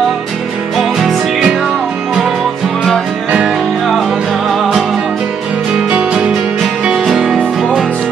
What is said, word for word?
(no speech)